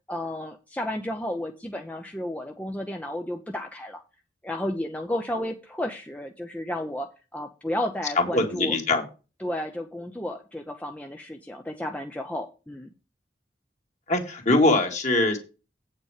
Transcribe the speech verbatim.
嗯，下班之后我基本上是我的工作电脑我就不打开了，然后也能够稍微迫使就是让我，呃，不要再强迫自己关注一下。对，就工作这个方面的事情，在下班之后，嗯。诶，如果是